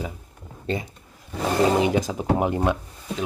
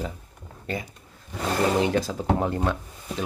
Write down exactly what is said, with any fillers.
gram ya, hampir menginjak satu koma lima